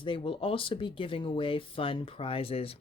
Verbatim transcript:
They will also be giving away fun prizes.